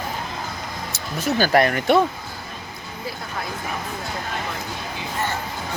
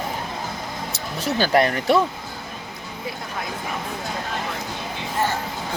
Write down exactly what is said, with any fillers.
Busog na tayo nito. Hindi, kakain sa ako.